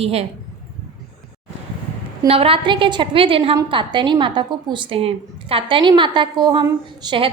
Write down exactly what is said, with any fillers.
है। नवरात्रि के छठवें दिन हम कात्यायनी माता को पूजते हैं। कात्यायनी माता को हम शहद